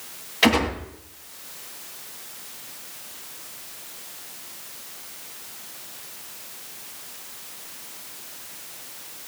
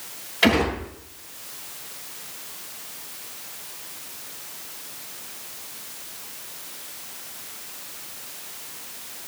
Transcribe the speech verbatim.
(no speech)